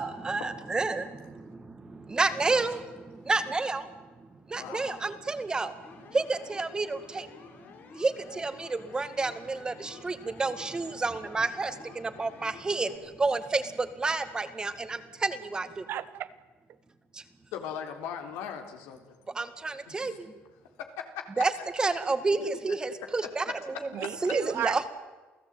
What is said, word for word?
Uh, uh, not now. Not now. Not now. I'm telling y'all. He could tell me to take, he could tell me to run down the middle of the street with no shoes on and my hair sticking up off my head, going Facebook Live right now, and I'm telling you I do. About like a Martin Lawrence or something. But I'm trying to tell you, that's the kind of obedience he has pushed out of me in this season, y'all.